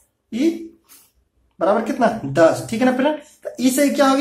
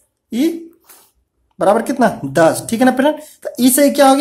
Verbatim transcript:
ई बराबर कितना दस, ठीक है ना फ्रेंड। तो ई से क्या हो गया